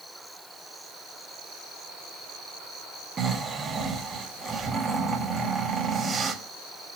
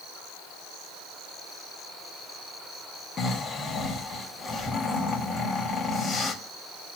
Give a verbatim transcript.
(no speech)